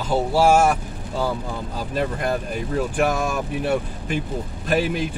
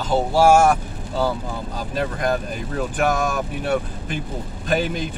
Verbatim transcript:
My whole life, um, um, I've never had a real job. You know, people pay me to